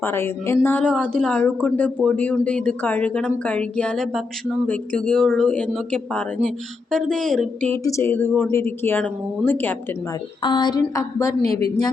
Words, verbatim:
പറയുന്നു. എന്നാലോ അതിൽ അഴുക്കുണ്ട്, പൊടിയുണ്ട്, ഇത് കഴുകണം, കഴുകിയാലേ ഭക്ഷണം വെക്കുകയുള്ളൂ എന്നൊക്കെ പറഞ്ഞ് വെറുതെ ഇറിറ്റേറ്റ് ചെയ്തുകൊണ്ടിരിക്കുകയാണ് മൂന്ന് ക്യാപ്റ്റന്മാരും. ആര്യൻ, അക്ബർ, നെവിൻ.